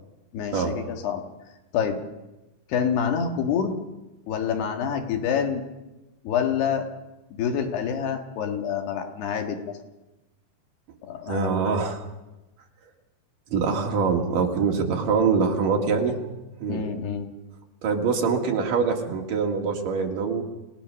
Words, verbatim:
ماشي اه كده صعب. طيب، كان معناها قبور ولا معناها جبال ولا بيوت الآلهة ولا مع- معابد مثلا؟ آه، الأهرام، لو كلمة الأهرام الأهرامات يعني. مم. امم طيب بص، أنا ممكن أحاول أفهم كده الموضوع شوية. لو